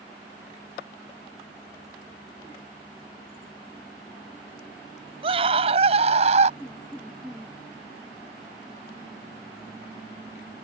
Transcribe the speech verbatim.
(no speech)